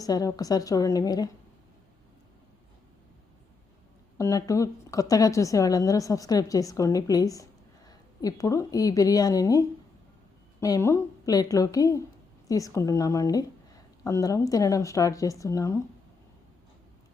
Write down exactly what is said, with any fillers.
సరే ఒక్కసారి చూడండి మీరే. అన్నట్టు కొత్తగా చూసే వాళ్ళందరూ సబ్స్క్రైబ్ చేసుకోండి ప్లీజ్. ఇప్పుడు ఈ బిర్యానీని మేము ప్లేట్లోకి తీసుకుంటున్నామండి. అందరం తినడం స్టార్ట్ చేస్తున్నాము.